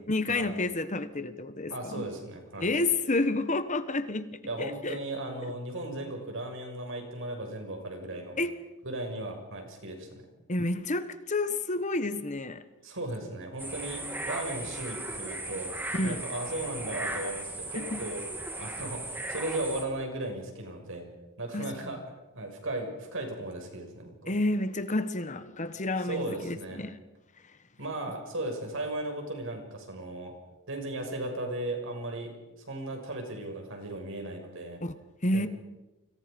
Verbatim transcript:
にかいのペースで食べてるってことですか？あ、そうですね。はい、えー、すごい。いや、本当に、あの、日本全国ラーメン屋の名前言ってもらえば全部わかるぐらいの、え、ぐらいには、はい、好きでしたね。え、めちゃくちゃすごいですね。そうですね。本当にラーメンの趣味って言うと、なんか、あ、そうなんだけど、つって結構、あの、それじゃ終わらないぐらいに好きなので、なかなか、はい、深い、深いところまで好きですね、僕は。えー、めっちゃガチな、ガチラーメン好きでそうですすね。ね。まあ、そうですね。幸いなことになんかその、全然痩せ型であんまりそんな食べてるような感じにも見えないので、お、えで、ー